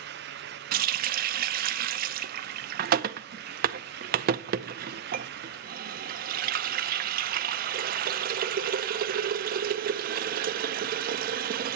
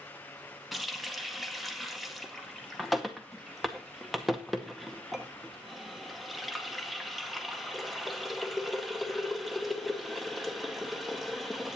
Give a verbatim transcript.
(no speech)